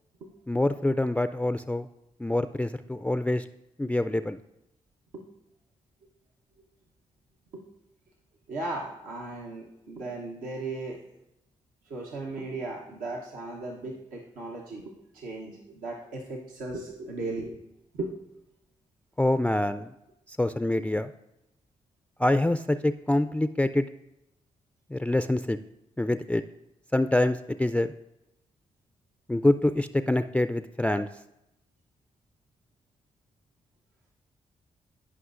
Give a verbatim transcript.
More freedom, but also more pressure to always be available. Yeah, and then there is social media. That's another big technology change that affects us daily. Oh man, social media. I have such a complicated relationship with it. Sometimes it is a good to stay connected with friends.